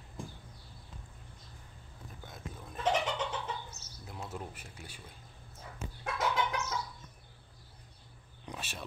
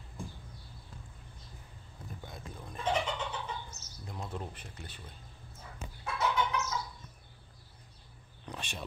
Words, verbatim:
هذا بعد لونه ده مضروب شكله شوي ما شاء الله.